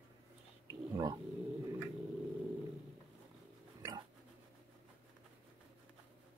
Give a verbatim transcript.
是吧？